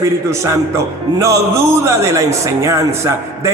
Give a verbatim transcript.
Espíritu Santo no duda de la enseñanza, de